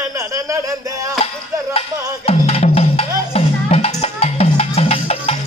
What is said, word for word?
நடந்த